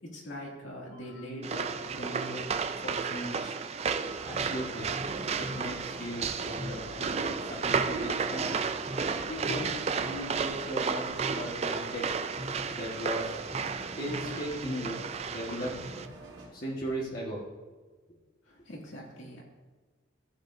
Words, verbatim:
It's like uh, they laid the groundwork for change. Absolutely. It makes you wonder what scientific and technology influences of uh, tech that was painstakingly developed centuries ago. Exactly.